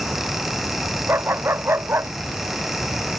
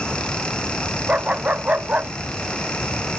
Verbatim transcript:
(no speech)